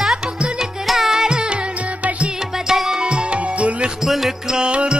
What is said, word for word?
गुल खपल इकरार